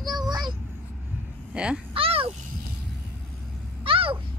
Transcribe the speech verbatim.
Ya.